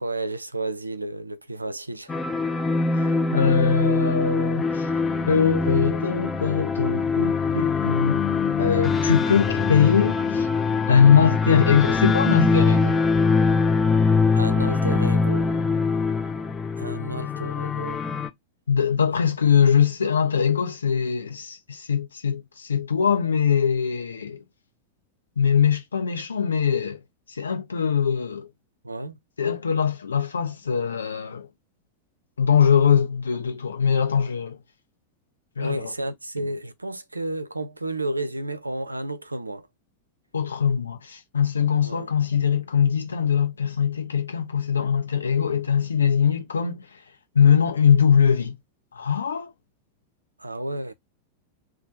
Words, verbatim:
Ouais, j'ai choisi le, le plus facile. Tu peux créer un alter ego. C'est quoi un alter ego? D- D'après ce que je sais, un alter ego, c'est c'est c'est- c'est toi, mais, mais, mais pas méchant, mais c'est un peu, Ouais. c'est un peu la, la face euh, dangereuse de, de toi. Mais attends, je, je vais Mais regarder. c'est, un- c'est, je pense que qu'on peut le résumer en un autre moi. Autre moi. Un second soi Ouais. considéré comme distinct de la personnalité, quelqu'un possédant un alter ego est ainsi désigné comme menant une double vie. Ah, Ah ouais.